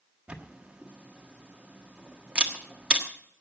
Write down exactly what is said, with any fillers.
(no speech)